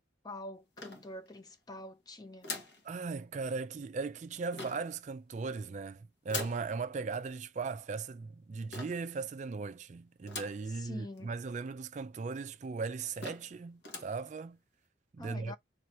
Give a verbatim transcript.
Qual cantor principal tinha? Ai, cara, é que, é que tinha vários cantores, né? Era uma, é uma pegada de tipo, ah, festa de dia e festa de noite. E daí. Sim. Mas eu lembro dos cantores, tipo, o L sete tava. Ah, De, no- legal.